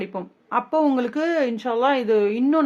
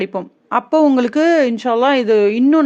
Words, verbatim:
இப்போ அப்போ உங்களுக்கு இன்ஷா அல்லாஹ் இது இன்னும்